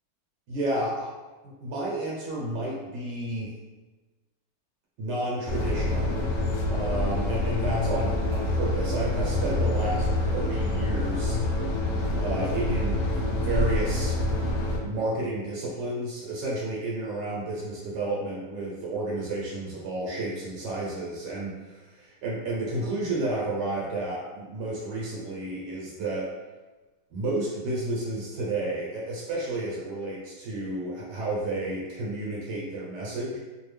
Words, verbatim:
Yeah, my answer might be non-traditional, um, and and that's on on purpose. I I spent the last thirty years, uh, in in various marketing disciplines, essentially in and around business development with organizations of all shapes and sizes, and and and the conclusion that I've arrived at most recently is that most businesses today, e especially as it relates to h how they communicate their message